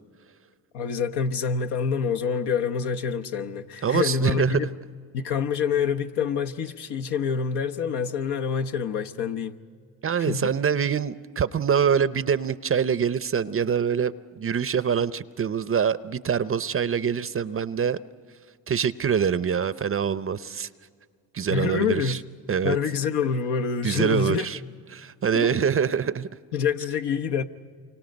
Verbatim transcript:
Abi zaten bir zahmet anlama, o zaman bir aramızı açarım seninle. Ama Yani bana gidip yıkanmış anaerobikten başka hiçbir şey içemiyorum dersen ben seninle aramı açarım, baştan diyeyim. yani sen de bir gün kapımda böyle bir demlik çayla gelirsen ya da böyle yürüyüşe falan çıktığımızda bir termos çayla gelirsen ben de teşekkür ederim ya. Fena olmaz. Güzel Harbi mi? olabilir. Harbi Evet. güzel olur bu arada, Güzel düşününce. olur. Hani Sıcak sıcak iyi gider.